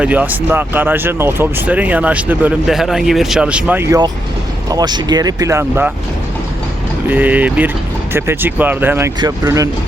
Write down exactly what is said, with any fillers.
Aslında garajın, otobüslerin yanaştığı bölümde herhangi bir çalışma yok. Ama şu geri planda bir tepecik vardı hemen köprünün